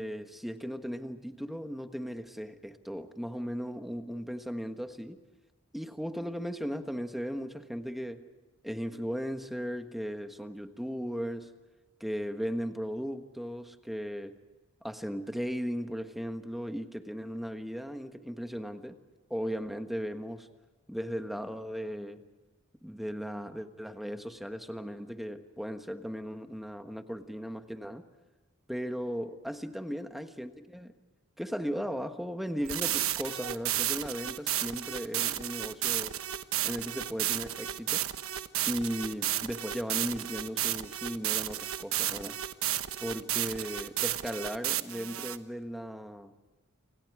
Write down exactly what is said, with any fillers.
eh, si es que no tenés un título, no te mereces esto. Más o menos un, un pensamiento así. Y justo lo que mencionas, también se ve mucha gente que es influencer, que son youtubers, que venden productos, que hacen trading, por ejemplo, y que tienen una vida inc- impresionante. Obviamente vemos desde el lado de, de la- de las redes sociales solamente, que pueden ser también un- una, una cortina más que nada. Pero así también hay gente que, que salió de abajo vendiendo cosas, ¿verdad? Creo que la venta siempre es un negocio en el que se puede tener éxito y después ya van invirtiendo su, su dinero en otras cosas, ¿verdad? Porque escalar dentro de la,